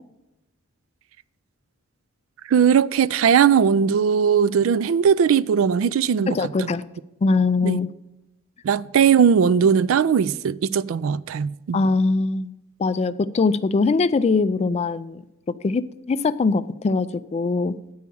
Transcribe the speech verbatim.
그렇게 다양한 원두들은 핸드드립으로만 해주시는 것 그죠, 같아요. 그죠. 네. 음, 라떼용 원두는 따로 있, 있었던 것 같아요. 아, 맞아요. 보통 저도 핸드드립으로만 그렇게 했, 했었던 것 같아가지고.